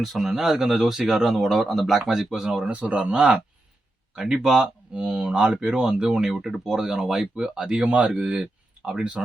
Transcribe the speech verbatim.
சொன்னேன்னா அதுக்கு அந்த ஜோசிகாரர் அந்த உடவர் அந்த பிளாக் மேஜிக் பர்சன் அவர் என்ன சொல்றாருன்னா, கண்டிப்பா நாலு பேரும் வந்து உன்னை விட்டுட்டு போறதுக்கான வாய்ப்பு அதிகமா இருக்குது அப்படின்னு சொன்னா